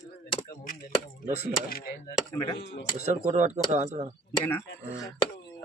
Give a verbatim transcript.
వస్తాడు కొట్ట పట్టుకుంటా అంటున్నా